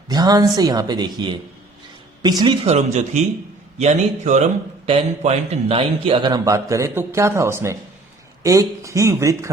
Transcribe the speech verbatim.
ध्यान से यहां पे देखिए, पिछली थ्योरम जो थी यानी थ्योरम टेन पॉइंट नाइन की अगर हम बात करें तो क्या था उसमें, एक ही वृत्त